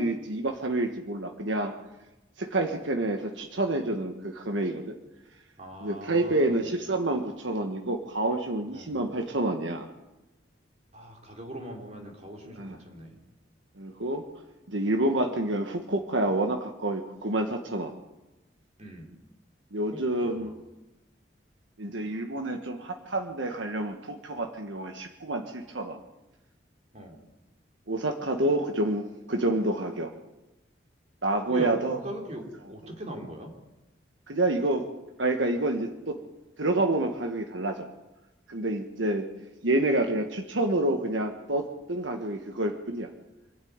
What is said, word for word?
일일지 이 박 삼 일일지 몰라. 그냥 스카이스캐너에서 추천해주는 그 금액이거든. 아... 이제 타이베이는 십삼만 구천 원이고 가오슝은 이십만 팔천 원이야. 아, 가격으로만 보면 가오슝이 좀 괜찮네. 그리고 이제 일본 같은 경우는 후쿠오카야 워낙 가까우니까 구만 사천 원. 음. 요즘 이제 일본에 좀 핫한 데 가려면 도쿄 같은 경우에 십구만 칠천 원. 어. 오사카도 그, 정, 그 정도 가격. 나고야도 가격이 어떻게 나온 거야? 그냥 이거 그러니까 이건 이제 또 들어가 보면 가격이 달라져. 근데 이제 얘네가 그냥 추천으로 그냥 떴던 가격이 그걸 뿐이야.